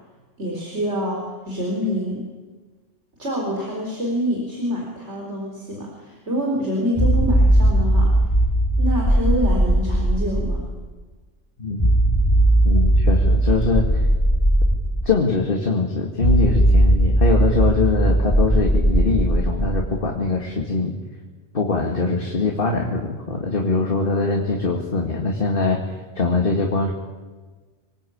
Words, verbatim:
也需要人民照顾他的生意，去买他的东西嘛。如果人民都不买账的话，那他的未来能长久吗？嗯，确实，就是政治是政治，经济是经济，他有的时候就是他都是以以利益为重，但是不管那个实际，不管就是实际发展是如何的。就比如说他的任期只有四年，他现在整的这些关